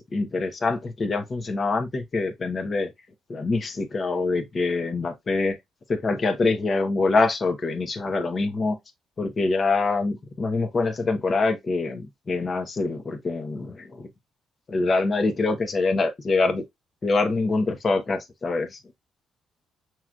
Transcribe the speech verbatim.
interesantes que ya han funcionado antes que depender de la mística o de que Mbappé se saque a tres y haga un golazo o que Vinicius haga lo mismo, porque ya nos dimos cuenta esta temporada que, que nada sirve, porque el Real Madrid creo que se llena- llegar, llevar ningún trofeo a casa esta vez.